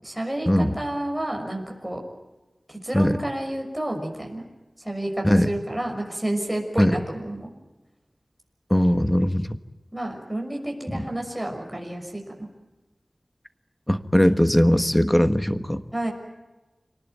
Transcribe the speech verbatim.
喋り方うん。は、なんかこう、結論かはい。ら言うと、みたいな喋り方するはい。から、なんか先生っぽいなとはい。思うもん。ああ、なるほど。まあ、論理的なうん。話は分かりやすいかな。あ、ありがとうございます。上からの評価。はい。